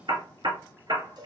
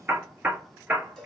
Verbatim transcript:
(no speech)